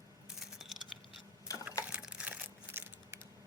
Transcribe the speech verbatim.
(no speech)